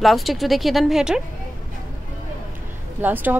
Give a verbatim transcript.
ব্লাউজটা একটু দেখিয়ে দেন ভাই। এটার ব্লাউজটা